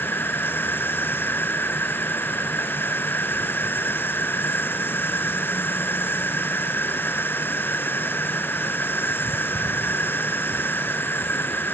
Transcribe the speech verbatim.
(no speech)